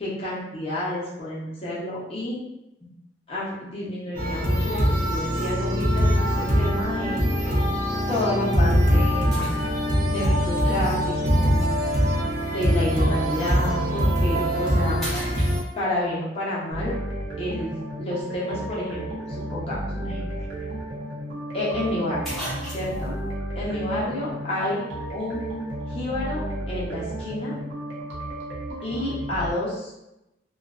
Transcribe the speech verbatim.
qué cantidades pueden serlo y af- disminuiría mucho lo que tú decías ahorita, que es el tema de toda la parte de microtráfico, de la ilegalidad, porque, o sea, para bien o para mal, el- los temas, por ejemplo, supongamos un ejemplo, eh, en mi barrio, ¿cierto? En mi barrio hay un jíbaro en la esquina y a dos